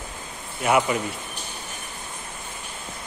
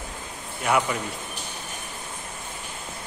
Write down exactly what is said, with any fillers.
यहाँ पर भी